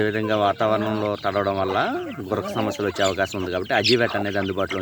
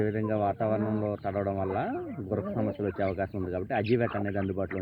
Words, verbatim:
ఈ విధంగా వాతావరణంలో తడవడం వల్ల గురక సమస్యలు వచ్చే అవకాశం ఉంది కాబట్టి అజీవెట్ అనేది అందుబాటులో